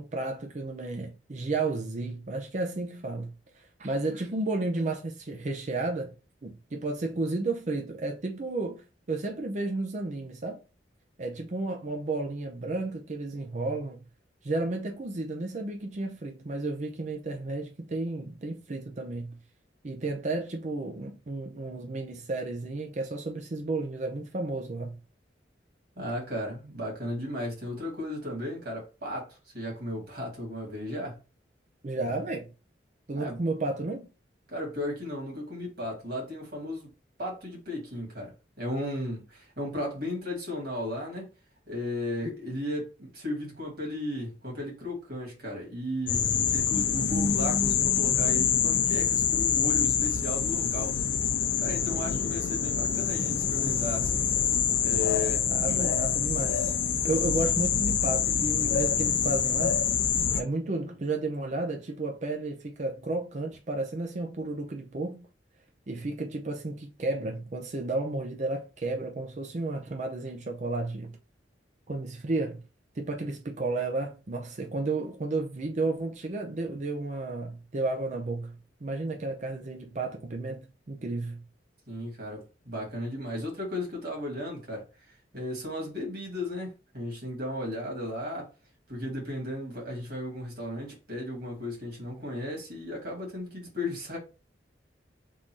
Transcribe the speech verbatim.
um prato que o nome é jiaozi, acho que é assim que fala. Mas é tipo um bolinho de massa reche- recheada, que pode ser cozido ou frito. É tipo, eu sempre vejo nos animes, sabe? É tipo uma, uma bolinha branca que eles enrolam. Geralmente é cozida, eu nem sabia que tinha frito, mas eu vi aqui na internet que tem, tem frito também. E tem até tipo um, um- uns minissériezinha que é só sobre esses bolinhos, é muito famoso lá. Ah, cara, bacana demais. Tem outra coisa também, cara, pato. Você já comeu pato alguma vez já? Já, velho. Tu nunca Ah, comeu pato, não? cara, o pior é que não, nunca comi pato. Lá tem o famoso pato de Pequim, cara. É um, é um prato bem tradicional lá, né? É, ele é servido com a pele, com a pele crocante, cara. E ele co- o povo lá costuma colocar ele em panquecas com um molho especial do local. Cara, então eu acho que vai ser bem bacana a gente experimentar assim. É, Ah, velho, massa demais. Eu, eu gosto muito de pato e o jeito que eles fazem lá é muito único. Tu já deu uma olhada, tipo, a pele fica crocante, parecendo assim uma pururuca de porco. E fica tipo assim que quebra. Quando você dá uma mordida, ela quebra, como se fosse uma camadazinha de chocolate quando esfria. Tipo aqueles picolé lá. Nossa, quando eu, quando eu vi, deu, uma von- chega, deu, deu uma, deu água na boca. Imagina aquela carnezinha de pato com pimenta. Incrível. sim, cara, bacana demais. Outra coisa que eu tava olhando, cara, é, são as bebidas, né? A gente tem que dar uma olhada lá, porque dependendo, va- a gente vai em algum restaurante, pede alguma coisa que a gente não conhece e acaba tendo que desperdiçar